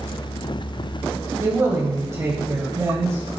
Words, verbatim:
They willingly take their pens